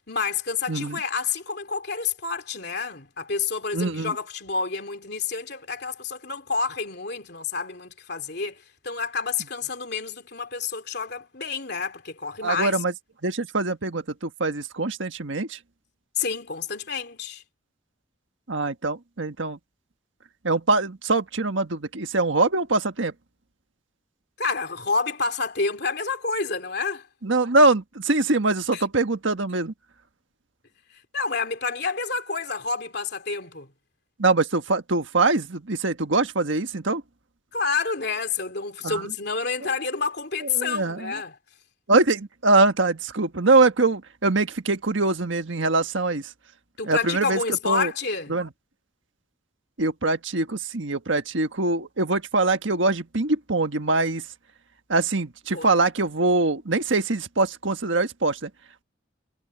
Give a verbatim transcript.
Mais cansativo uhum. é, assim como em qualquer esporte, né? A pessoa, por exemplo, uhum. que joga futebol e é muito iniciante, é aquelas pessoas que não correm muito, não sabem muito o que fazer, então acaba se cansando menos do que uma pessoa que joga bem, né? Porque corre mais. Agora, mas deixa eu te fazer uma pergunta, tu faz isso constantemente? Sim, constantemente. Ah, então, então é um, só tira uma dúvida aqui, isso é um hobby ou um passatempo? Cara, hobby e passatempo é a mesma coisa, não é? Não, não, sim, sim, mas eu só tô perguntando mesmo. Não, é, pra mim é a mesma coisa, hobby e passatempo. Não, mas tu, tu faz isso aí, tu gosta de fazer isso, então? Claro, né, se eu não, se eu, ah. senão eu não entraria numa competição, é. né? Ah, tá, desculpa. Não, é porque eu, eu meio que fiquei curioso mesmo em relação a isso. Tu é pratica algum esporte? Eu, tô... eu pratico, sim, eu pratico... Eu vou te falar que eu gosto de ping-pong, mas, assim, te Pô. falar que eu vou... Nem sei se pode se considerar esporte, né?